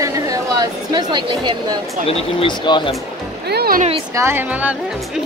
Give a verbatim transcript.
I don't know who it was. It's most likely him though. Then you can re-scar him. I don't want to re-scar him. I love him.